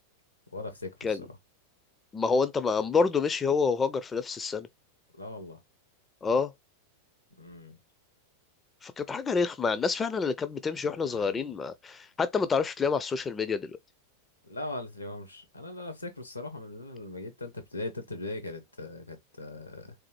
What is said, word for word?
ولا افتكر كان الصراحه. ما هو انت ما برضه مشي هو وهاجر في نفس السنة. لا والله. اه. مم. فكانت حاجة رخمة، الناس فعلا اللي كانت بتمشي واحنا صغيرين ما حتى ما تعرفش تلاقيهم على السوشيال ميديا دلوقتي. لا ما عرفتهمش. انا اللي انا افتكره الصراحه من لما جيت تالتة ابتدائي. تالتة ابتدائي كانت كانت